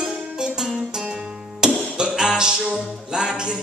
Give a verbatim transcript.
but I sure like it